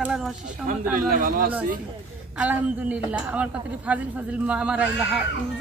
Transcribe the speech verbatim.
আল্লাহর অশেষ রহমতে আমরা ভালো আছি আলহামদুলিল্লাহ। আমার কথাটি ফাজিল ফাজিল মারা